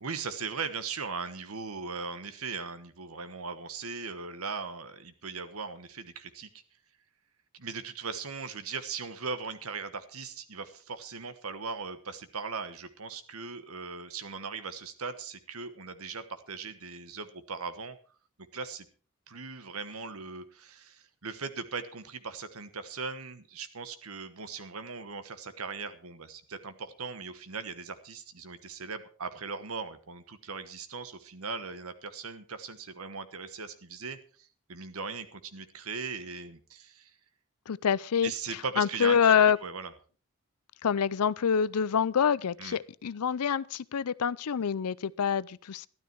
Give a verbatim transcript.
Oui, ça c'est vrai, bien sûr, à un niveau, heu, en effet, à un niveau vraiment avancé, heu, là, heu, il peut y avoir en effet des critiques. Mais de toute façon, je veux dire, si on veut avoir une carrière d'artiste, il va forcément falloir, heu, passer par là et je pense que, heu, si on en arrive à ce stade, c'est qu'on a déjà partagé des œuvres auparavant. Donc là, c'est plus vraiment le le fait de pas être compris par certaines personnes. Je pense que, bon, si on vraiment on veut en faire sa carrière, bon, bah, c'est peut-être important, mais au final, il y a des artistes, ils ont été célèbres après leur mort et pendant toute leur existence, au final, heu, il y en a personne personne s'est vraiment intéressé à ce qu'ils faisaient et mine de rien, ils continuaient de créer et Tout à et fait. c'est pas parce Un qu'il y a un peu, heu, critique ouais, voilà. comme l'exemple, de Van Gogh qui Mmh. il vendait un petit peu des peintures, mais il n'était pas du tout